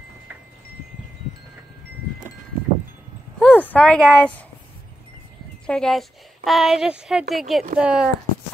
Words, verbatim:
Whew, sorry guys. Sorry guys. Uh, I just had to get the